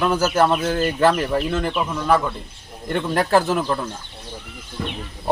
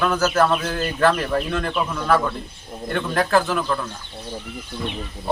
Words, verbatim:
ঘটনা যাতে আমাদের এই গ্রামে বা ইউনিয়নে কখনো না ঘটে, এরকম ন্যাক্কারজনক ঘটনা।